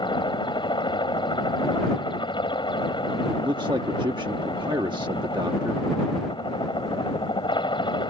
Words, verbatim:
Looks like Egyptian papyrus, said the doctor.